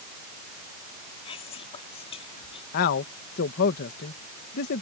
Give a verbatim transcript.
Al, still protesting, disagreed.